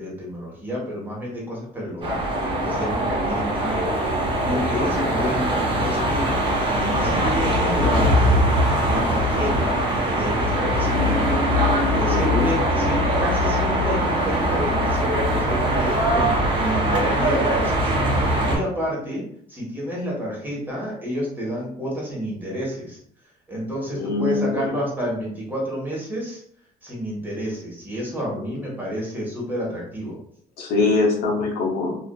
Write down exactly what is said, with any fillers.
de tecnología, pero más bien de cosas para el hogar, que sean herramientas, lo que ellos encuentran es que más bien una tarjeta de establecimiento, que se ve siempre, casi siempre y aparte, si tienes la tarjeta, ellos te dan cuotas en intereses. Entonces tú puedes Mm, sacarlo hasta en veinticuatro meses sin intereses. Y eso a mí me parece súper atractivo. sí, está muy cómodo.